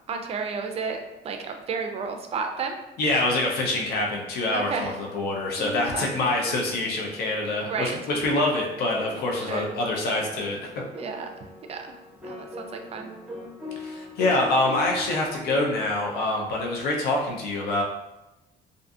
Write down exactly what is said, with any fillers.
Ontario, is it like a very rural spot then? Yeah, it was like a fishing cabin two hours okay. north of the border. So that's like my association with Canada, right. which, which we love it, but of course there's other sides to it. yeah, yeah. No, that sounds like fun. Yeah, um, I actually have to go now, um, but it was great talking to you about